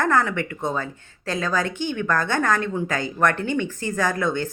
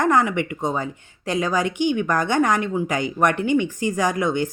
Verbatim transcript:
నానబెట్టుకోవాలి. తెల్లవారికి ఇవి బాగా నాని ఉంటాయి. వాటిని మిక్సీ జార్లో వేసి